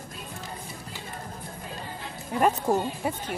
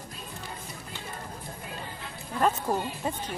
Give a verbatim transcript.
Yeah, that's cool. That's cute.